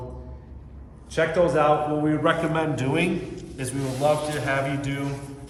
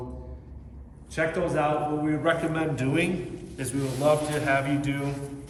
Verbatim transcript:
Check those out. What we recommend doing is we would love to have you do